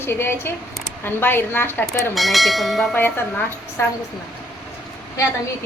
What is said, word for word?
द्यायचे आणि बाहेर नाश्ता कर म्हणायचे, पण बाबा याचा नाश्ता सांगूच ना. हे आता मी